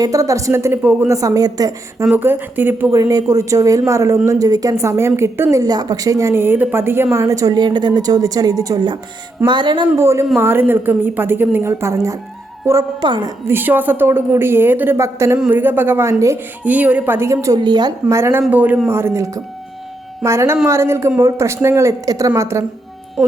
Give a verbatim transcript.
ക്ഷേത്ര ദർശനത്തിന് പോകുന്ന സമയത്ത് നമുക്ക് തിരുപ്പുകഴിനെക്കുറിച്ചോ വേൽമാറലൊന്നും ജപിക്കാൻ സമയം കിട്ടുന്നില്ല. പക്ഷേ ഞാൻ ഏത് പതികമാണ് ചൊല്ലേണ്ടതെന്ന് ചോദിച്ചാൽ ഇത് ചൊല്ലാം. മരണം പോലും മാറി നിൽക്കും ഈ പതികം നിങ്ങൾ പറഞ്ഞാൽ. ഉറപ്പാണ്. വിശ്വാസത്തോടു കൂടി ഏതൊരു ഭക്തനും മുരുകഭഗവാന്റെ ഈ ഒരു പതികം ചൊല്ലിയാൽ മരണം പോലും മാറി നിൽക്കും. മരണം മാറി നിൽക്കുമ്പോൾ പ്രശ്നങ്ങൾ എത്രമാത്രം.